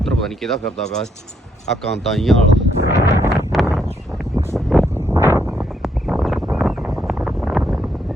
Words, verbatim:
ਕਬੂਤਰ ਪਤਾ ਨਹੀਂ ਕਿਹਦਾ ਫਿਰਦਾ ਪਿਆ ਆ ਕਾਂਤਾਂ ਜੀਆਂ ਵਾਲਾ।